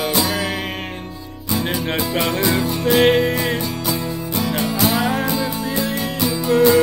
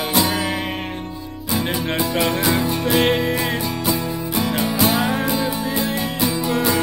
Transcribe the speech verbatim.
rain, and then I saw her face.